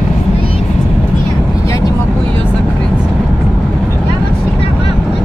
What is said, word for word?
Я не могу ее закрыть.